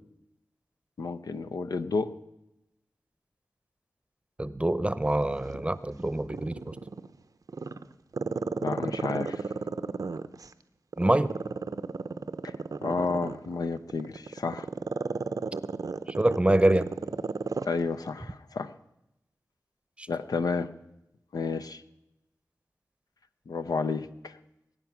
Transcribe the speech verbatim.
ممكن نقول الضوء. الضوء لا، ما لا الضوء ما بيجريش برضه. لا مش عارف. المية. اه المية بتجري صح. مش هقول لك المية جارية. ايوه صح صح. لا تمام ماشي، برافو عليك.